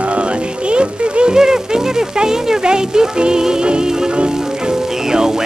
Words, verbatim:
It's the easiest thing to say in your A B C. C O